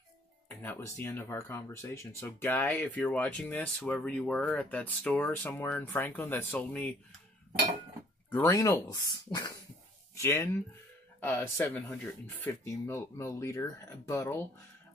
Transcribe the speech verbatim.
And that was the end of our conversation. So, Guy, if you're watching this, whoever you were at that store somewhere in Franklin that sold me Greenel's gin, uh, seven hundred fifty milliliter bottle,